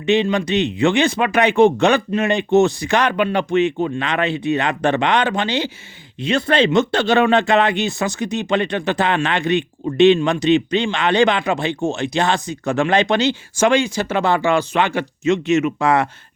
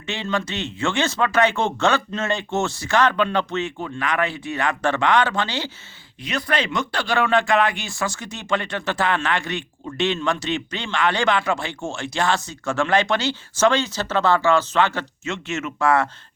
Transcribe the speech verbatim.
Dane मन्त्री योगेश भट्टराईको गलत निर्णयको शिकार बन्न पुगेको नारायणी राज दरबार भने यसलाई मुक्त गराउनका लागि संस्कृति पर्यटन तथा नागरिक उड्डयन मन्त्री प्रेम आलेबाट भएको ऐतिहासिक कदमलाई पनि सबै क्षेत्रबाट स्वागत योग्य रूपमा